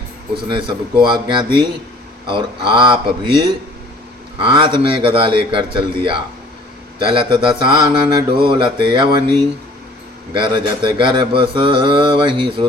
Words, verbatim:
उसने सबको आज्ञा दी और आप भी हाथ में गदा लेकर चल दिया। चलत दशानन डोलत अवनी, गरजत गर्भ स वहीं सुर